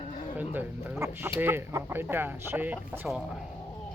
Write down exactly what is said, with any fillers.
Prenderlo, share, okay da, share, so